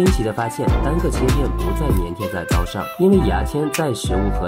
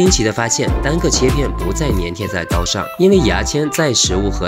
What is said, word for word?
惊奇的发现，单个切片不再粘贴在刀上，因为牙签在食物和